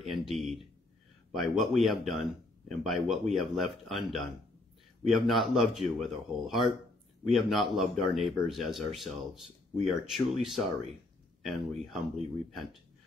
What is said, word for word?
and deed, by what we have done and by what we have left undone. We have not loved you with our whole heart. We have not loved our neighbors as ourselves. We are truly sorry, and we humbly repent.